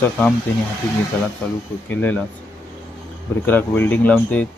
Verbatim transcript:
काम त्यांनी हाती घेतला चालू केलेलाच. ब्रिकराक वेल्डिंग लावून ते